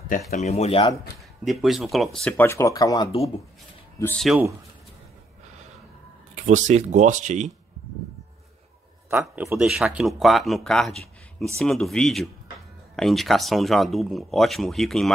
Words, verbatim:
A terra tá meio molhada. Depois vou colocar, você pode colocar um adubo do seu que você goste aí, tá? Eu vou deixar aqui no, no card, em cima do vídeo, a indicação de um adubo ótimo, rico em